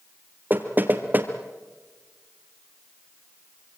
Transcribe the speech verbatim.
(no speech)